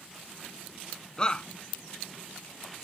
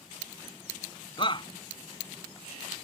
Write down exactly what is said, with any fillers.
Ah!